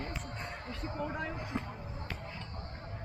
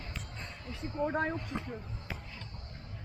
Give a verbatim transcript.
Işık oradan yok çünkü.